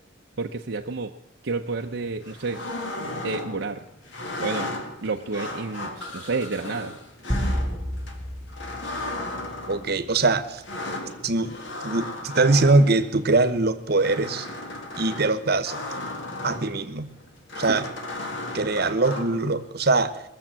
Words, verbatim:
porque sería como, quiero el poder de, no sé, eh, volar. Bueno, lo obtuve, en, no sé, de la nada. Ok, o sea, tú, tú, tú estás diciendo que tú creas los poderes y te los das a ti mismo. O sea, crearlos, lo- o sea,